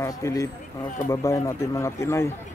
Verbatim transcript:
Pilip, uh, kababayan natin mga Pinoy.